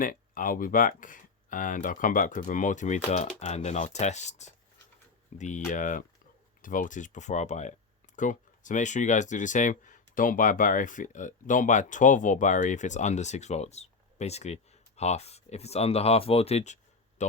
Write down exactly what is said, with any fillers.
I'll be back and I'll come back with a multimeter and then I'll test the, uh, the voltage before I buy it. Cool. So make sure you guys do the same. Don't buy a battery. If it, uh, don't buy a twelve volt battery if it's under six volts. Basically half. If it's under half voltage,